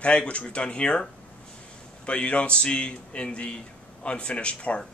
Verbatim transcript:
peg, which we've done here, but you don't see in the unfinished part.